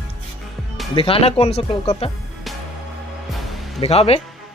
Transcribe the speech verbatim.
दिखाना कौन सा कप है, दिखा बे।